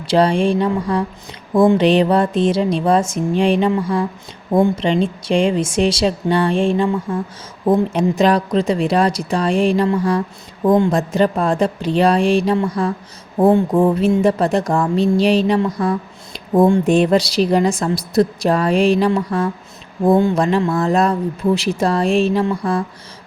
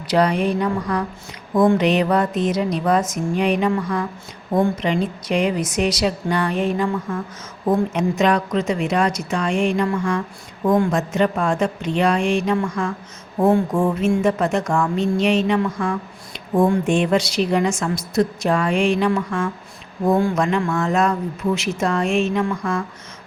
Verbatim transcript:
జాయై నమః. ఓం రేవాతీర నివాసిన్యై నమః. ఓం ప్రణిత్యయ విశేషజ్ఞాయై నమః. ఓం యంత్రాకృత విరాజితాయై నమః. ఓం భద్రపాద ప్రియాయై నమః. ఓం గోవింద పదగామిన్యై నమః. ఓం దేవర్షిగణ సంస్తుత్యాయై నమః. ఓం వనమాలా విభూషితాయై నమః.